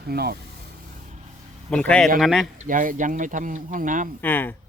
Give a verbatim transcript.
ข้างนอกบนแคร่ตรงนั้นนะยังยังไม่ทำห้องน้ำอ่า